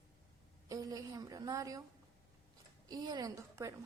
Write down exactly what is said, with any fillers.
el eje embrionario y el endosperma.